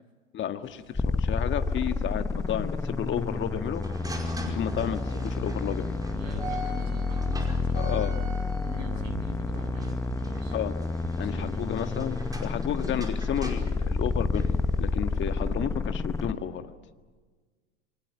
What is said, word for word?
لا نخش تبس ما نخش اي حاجه. في ساعات مطاعم بتسيب له الاوفر اللي هو بيعمله، في مطاعم ما بتسيبوش الاوفر اللي هو بيعمله. اه اه يعني في حجوجه مثلا، في حجوجه كانوا بيقسموا ال- الاوفر بينهم، لكن في حضرموت ما كانش بيدوهم اوفرات.